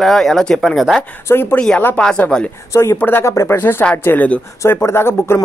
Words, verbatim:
చెప్తా ఎలా చెప్పాను కదా. సో ఇప్పుడు ఎలా పాస్ అవ్వాలి. సో ఇప్పటిదాకా ప్రిపరేషన్ స్టార్ట్ చేయలేదు. సో ఇప్పటిదాకా బుక్లు